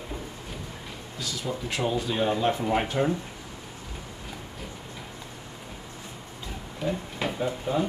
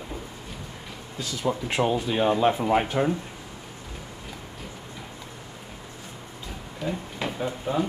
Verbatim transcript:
This is what controls the uh, left and right turn. Okay, got that done.